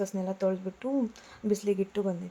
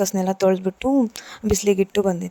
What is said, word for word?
ನೆಲ ತೊಳೆದ್ಬಿಟ್ಟು ಬಿಸಿಲಿಗೆ ಇಟ್ಟು ಬಂದಿದ್ದೆ.